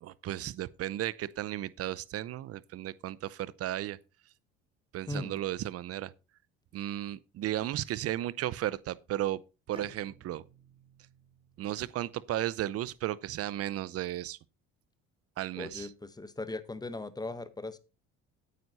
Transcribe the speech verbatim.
Oh, pues depende de qué tan limitado esté, ¿no? Depende de cuánta oferta haya, Mm, pensándolo de esa manera. Mm, digamos que sí hay mucha oferta, pero por ejemplo, no sé cuánto pagues de luz, pero que sea menos de eso al Oye, mes. pues estaría condenado a trabajar para,